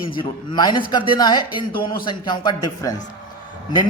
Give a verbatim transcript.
तीन zero minus कर देना है इन दोनों संख्याओं का डिफरेंस।